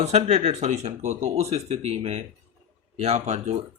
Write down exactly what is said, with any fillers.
concentrated solution को, तो उस स्थिति में यहाँ पर जो